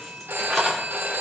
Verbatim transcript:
(no speech)